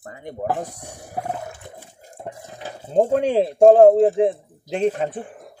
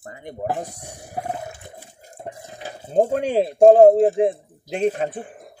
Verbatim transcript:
पानी भर्नुहोस् म पनि तल उयो देखि खान्छु